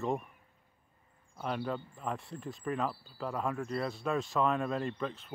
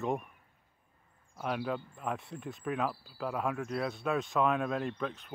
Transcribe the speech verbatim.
and um, I think it's been up about a hundred years. There's no sign of any bricks